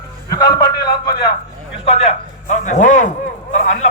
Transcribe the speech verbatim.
विकास पाटील आतमध्ये या, द्या हो तर आणला